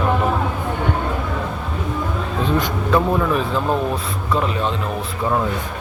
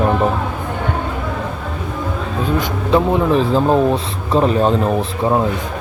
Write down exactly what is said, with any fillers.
ഇഷ്ടംപോലെ ഉണ്ട്. നമ്മളെ ഓസ്കർ അല്ലേ, അതിന് ഓസ്കറാണ്.